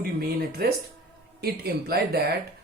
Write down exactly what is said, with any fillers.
remain at rest, it implies that